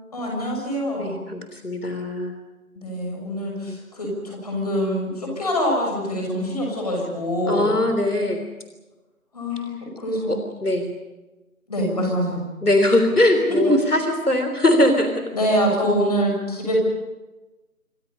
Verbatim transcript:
어, 네, 안녕하세요. 반갑습니다. 네, 오늘 그 저 방금 쇼핑하다 와 가지고 되게 정신이 없어 가지고 아 네. 아 어 어 그래서 네. 네, 말씀하세요. 네. 뭐 뭐 사셨어요? 네. 아 저 오늘 집에